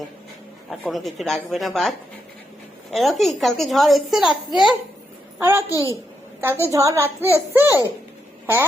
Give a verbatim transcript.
আর কোনো কিছু রাখবে না বাদ। এরা কি কালকে ঝড় এসছে রাত্রে? আর কি কালকে ঝড় রাত্রে এসছে? হ্যাঁ